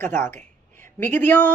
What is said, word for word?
கதாக மிகுதியான